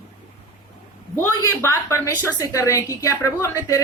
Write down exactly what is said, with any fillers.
वो ये बात परमेश्वर से कर रहे हैं कि क्या प्रभु हमने तेरे